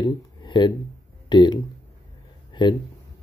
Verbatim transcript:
head, tail, head,